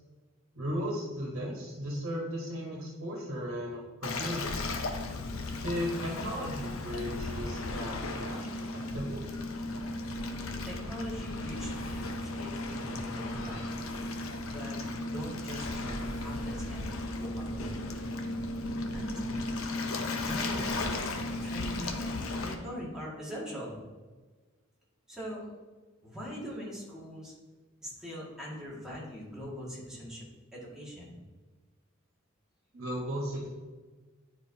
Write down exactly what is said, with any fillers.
Rural students deserve the same exposure and opportunities. If technology bridges that, the Technology bridge connectivity can help, but don't just turn tablets into one way. Training and monitoring are essential. So, why do many schools still undervalue global citizenship education? global